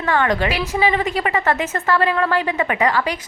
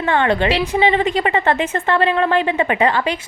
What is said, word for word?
ആളുകൾ പെൻഷൻ അനുവദിക്കപ്പെട്ട തദ്ദേശ സ്ഥാപനങ്ങളുമായി ബന്ധപ്പെട്ട് അപേക്ഷ